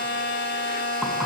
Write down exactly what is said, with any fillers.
(no speech)